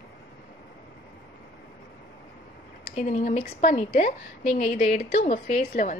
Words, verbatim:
இதை நீங்கள் மிக்ஸ் பண்ணிவிட்டு நீங்கள் இதை எடுத்து உங்கள் ஃபேஸில் வந்து